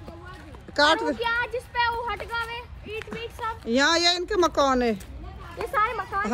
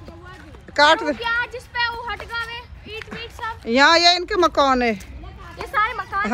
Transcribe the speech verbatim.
काट दे। जिस पे वो हट गए ईट मीट सब यहाँ ये इनके मकान है, ये सारे मकान